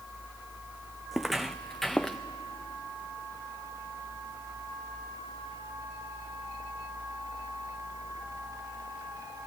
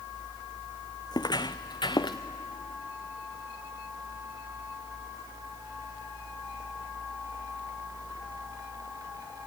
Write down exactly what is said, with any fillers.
(no speech)